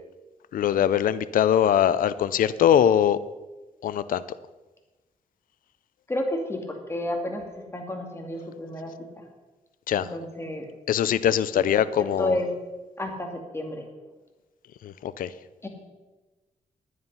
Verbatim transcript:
lo de haberla invitado a- al concierto o, o no tanto. Creo que sí, porque apenas se están conociendo y es su primera cita. Ya, Entonces, eso sí te asustaría esto es como... hasta septiembre. mm, ok.